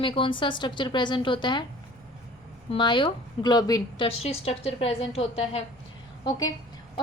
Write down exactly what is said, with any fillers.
में कौन सा स्ट्रक्चर प्रेजेंट होता है, मायोग्लोबिन, टर्शरी स्ट्रक्चर प्रेजेंट होता है। ओके,